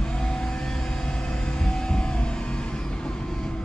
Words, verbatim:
(no speech)